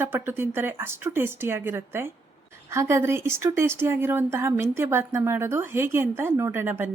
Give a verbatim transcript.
ಇಷ್ಟಪಟ್ಟು ತಿಂತಾರೆ, ಅಷ್ಟು ಟೇಸ್ಟಿಯಾಗಿರುತ್ತೆ. ಹಾಗಾದರೆ ಇಷ್ಟು ಟೇಸ್ಟಿಯಾಗಿರುವಂತಹ ಮೆಂತ್ಯ ಬಾತ್ನ ಮಾಡೋದು ಹೇಗೆ ಅಂತ ನೋಡೋಣ ಬನ್ನಿ.